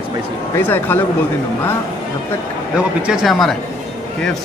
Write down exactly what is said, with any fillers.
spicy कैसा है खा लो को बोलती हूँ मैं जब तक देखो पीछे से हमारा के एफ सी